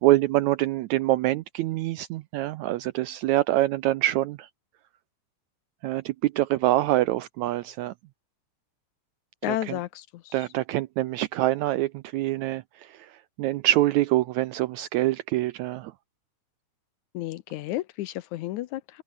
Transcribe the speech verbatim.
wollen immer nur den den Moment genießen, ja? Also, das lehrt einen dann schon, ja, die bittere Wahrheit oftmals, ja. Da Da kennt sagst da du's. da kennt nämlich keiner irgendwie 'ne 'ne Entschuldigung, wenn's ums Geld geht, ja. Ne, Geld, wie ich ja vorhin gesagt habe,